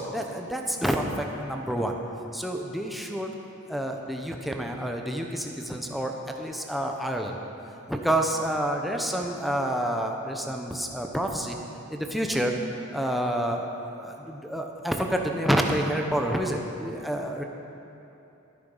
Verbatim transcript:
that that's the fun fact number one. So they should uh, the U K man, uh, the U K citizens, or at least uh, Ireland, because uh, there's some uh, there's some uh, prophecy in the future. Uh, uh, I forgot the name of the Harry Potter. Who is it? Uh,